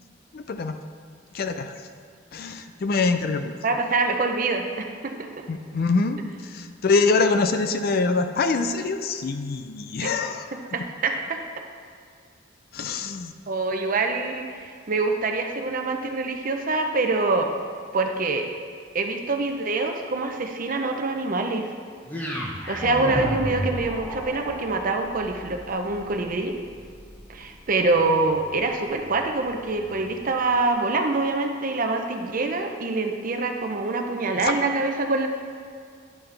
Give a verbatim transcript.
No hay problema. Quédate acá. Yo me voy a encargar de eso. Para pasar mejor vida. Uh-huh. Te voy a llevar a conocer el cielo de verdad. ¿Ay, en serio? Sí. O igual me gustaría ser una amante religiosa, pero porque he visto videos cómo asesinan a otros animales. O sea, una vez vi un video que me dio mucha pena porque mataba a un, a un colibrí, pero era súper cuático porque el colibrí estaba volando obviamente y la amante llega y le entierra como una puñalada en la cabeza con la...